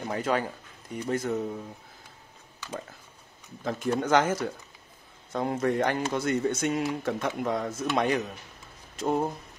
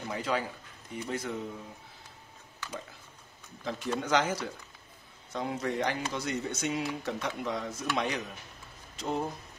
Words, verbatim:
máy cho anh ạ. Thì bây giờ đàn kiến đã ra hết rồi ạ. Xong về anh có gì vệ sinh cẩn thận và giữ máy ở chỗ